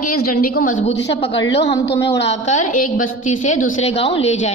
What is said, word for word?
कि इस डंडी को मजबूती से पकड़ लो, हम तुम्हें उड़ाकर एक बस्ती से दूसरे गांव ले जाएंगे।